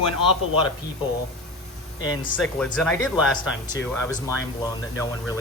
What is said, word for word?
An awful lot of people in cichlids, and I did last time too. I was mind blown that no one really